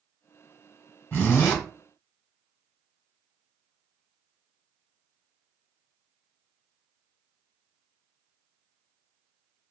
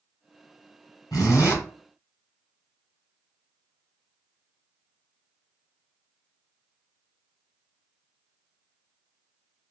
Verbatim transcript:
(no speech)